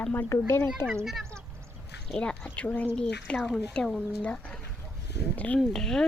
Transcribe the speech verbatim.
మా దుడ్డనైతే ఉంది ఇక్కడ చూడండి ఎట్లా ఉంటే ఉందో.